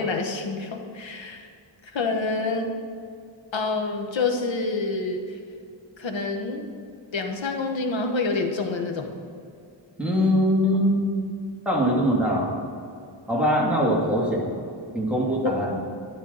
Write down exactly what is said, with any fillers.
难形容，可能，嗯，就是可能两三公斤吗？会有点重的那种。嗯，范围这么大，好吧，那我投降，请公布答案。